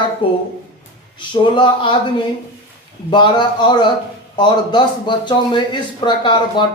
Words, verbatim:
को सोलह आदमी, बारह औरत और दस बच्चों में इस प्रकार बांटा।